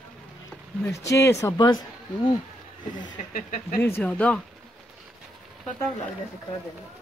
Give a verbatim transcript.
मिर्ची सब्ज भी ज्यादा पता लग जैसे खा देना।